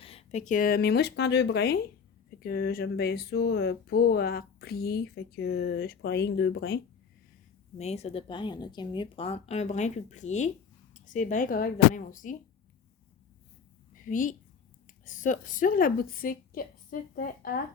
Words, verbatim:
Fait que, mais moi, je prends deux brins. Fait que j'aime bien ça, euh, pas à replier. Fait que euh, je prends rien que deux brins. Mais ça dépend, il y en a qui aiment mieux prendre un brin puis le plier. C'est bien correct de même aussi. Puis, ça, sur la boutique, c'était à